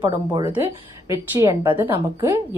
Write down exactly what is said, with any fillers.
படும் பொழுது வெற்றி என்பது நமக்கு